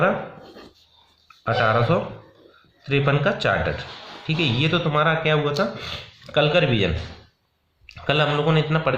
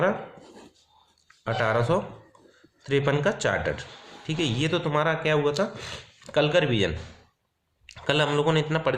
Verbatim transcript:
अठारह सौ तिरपन का चार्टर। ठीक है, ये तो तुम्हारा क्या हुआ था, कल का रिवीजन। कल हम लोगों ने इतना पढ़